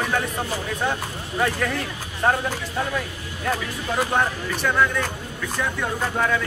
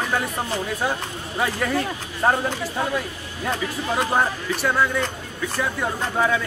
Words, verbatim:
पैंतालीससम्म हुनेछ र यही सार्वजनिक स्थलमै यहाँ भिक्षुकहरूद्वारा भिक्षा माग्ने भिक्षार्थीहरूका द्वारा नै